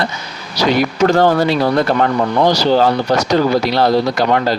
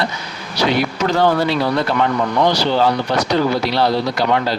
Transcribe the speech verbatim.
So இப்படி தான் வந்து நீங்கள் வந்து கமாண்ட் பண்ணணும். ஸோ அந்த ஃபஸ்ட்டு இருக்குது பார்த்தீங்களா, அது வந்து கமாண்ட்